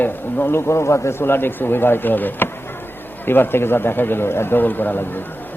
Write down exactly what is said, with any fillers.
লুকোনো পাতে solar disk উভয় বাড়াইতে হবে। এবার থেকে যা দেখা গেল ডবল করা লাগবে।